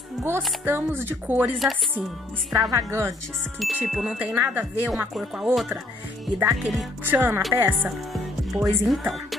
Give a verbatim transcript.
gostamos de cores assim, extravagantes, que tipo, não tem nada a ver uma cor com a outra e dá aquele tchan na peça? Pois então,